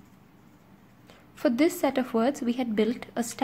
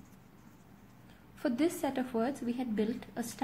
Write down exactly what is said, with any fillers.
For this set of words, we had built a